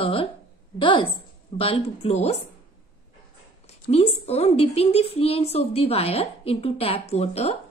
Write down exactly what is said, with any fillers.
does. Bulb glows means on dipping the free ends of the wire into tap water,